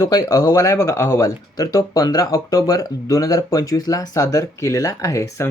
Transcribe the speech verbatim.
तो काही अहवाल आहे बघा अहवाल, तर तो पंधरा ऑक्टोबर दोन हजार पंचवीसला सादर केलेला आहे.